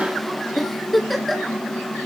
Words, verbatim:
(no speech)